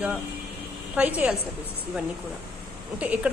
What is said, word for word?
Fry చేయాల్సిన pieces ఇవన్నీ కూడా. అంటే ఎక్కడ